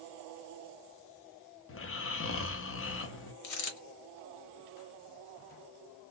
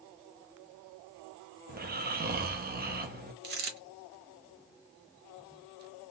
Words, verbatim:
(no speech)